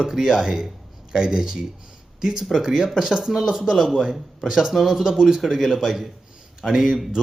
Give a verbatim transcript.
प्रक्रिया आहे कायद्याची, तीच प्रक्रिया प्रशासनाला सुद्धा लागू आहे. प्रशासनानं सुद्धा पोलीसकडे गेलं पाहिजे आणि जो